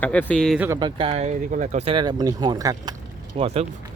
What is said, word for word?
กับ เอฟ ซี ทุกกำลังกายที่คนแรกเขาใช้ได้แล้วมันหอนคักหัวซึก